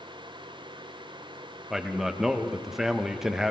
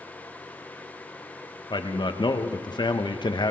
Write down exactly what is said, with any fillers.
I do not know that the family can have